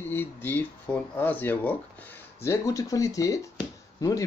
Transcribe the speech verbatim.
Idee von Asiawok. Sehr gute Qualität, nur die